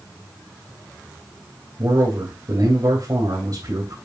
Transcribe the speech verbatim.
Moreover, the name of our farm was Pure